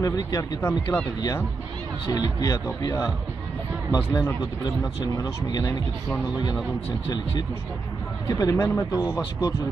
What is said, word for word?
Με βρήκε αρκετά μικρά παιδιά σε ηλικία, τα οποία μας λένε ότι πρέπει να τους ενημερώσουμε για να είναι και του χρόνου εδώ για να δουν την εξέλιξή τους, και περιμένουμε το βασικό τους